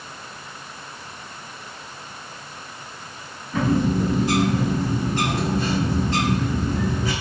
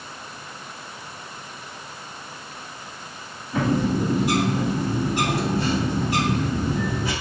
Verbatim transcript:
(no speech)